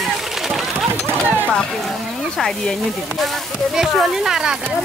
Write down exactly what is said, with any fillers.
Papi ini saya dia ini. Visualnya lara.